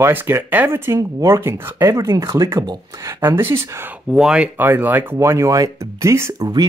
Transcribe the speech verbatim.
device get everything working, everything clickable. And this is why I like One U I. This really